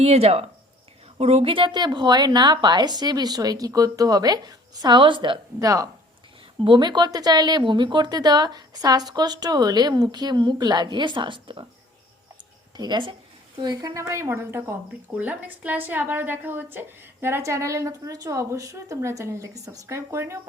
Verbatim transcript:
নিয়ে যাওয়া। রোগী যাতে ভয় না পায় সে বিষয়ে কি করতে হবে? সাহস দেওয়া। বমি করতে চাইলে বমি করতে দেওয়া। শ্বাসকষ্ট হলে মুখে মুখ লাগিয়ে শ্বাস দেওয়া। ঠিক আছে, তো এখানে আমরা এই মডেলটা কমপ্লিট করলাম। নেক্সট ক্লাসে আবারও দেখা হচ্ছে। যারা চ্যানেলে নতুন হচ্ছে অবশ্যই তোমরা চ্যানেলটাকে সাবস্ক্রাইব করে নিও।